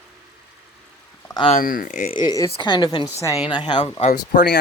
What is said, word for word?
Um, it, it's kind of insane. I have, I was porting